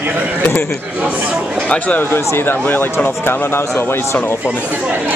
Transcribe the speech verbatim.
Actually, I was going to say that I'm going to like turn off the camera now, so I want you to turn it off for me.